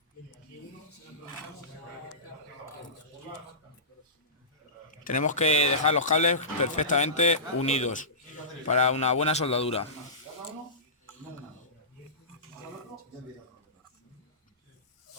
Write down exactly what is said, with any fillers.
Tenemos que dejar los cables perfectamente unidos para una buena soldadura.